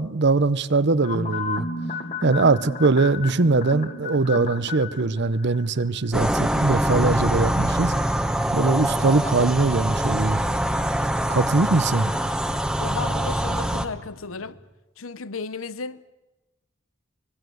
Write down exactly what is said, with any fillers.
davranışlarda da böyle oluyor. Yani artık böyle düşünmeden o davranışı yapıyoruz. Yani benimsemişiz artık. Defalarca da yapmışız. Böyle ustalık haline gelmiş oluyor. Katılır mısın? Sonuna kadar katılırım. Çünkü beynimizin